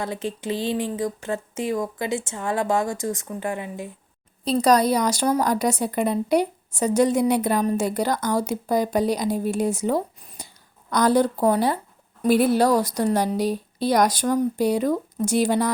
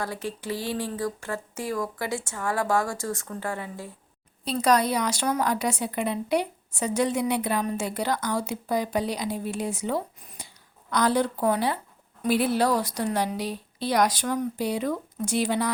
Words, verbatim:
వాళ్ళకి క్లీనింగ్ ప్రతి ఒక్కటి చాలా బాగా చూసుకుంటారండి. ఇంకా ఈ ఆశ్రమం అడ్రస్ ఎక్కడంటే సజ్జలదిన్నె గ్రామం దగ్గర ఆవుతిప్పాయపల్లి అనే విలేజ్లో ఆలూరు కోన మిడిల్లో వస్తుందండి. ఈ ఆశ్రమం పేరు జీవన